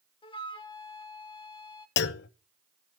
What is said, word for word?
(no speech)